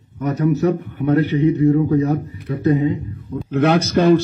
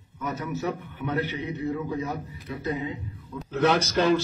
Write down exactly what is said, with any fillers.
आज हम सब हमारे शहीद वीरों को याद करते हैं। लद्दाख स्काउट्स